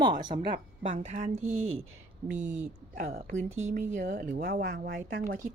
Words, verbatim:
เหมาะสำหรับบางท่านที่มีพื้นที่ไม่เยอะหรือว่าวางไว้ตั้งไว้ที่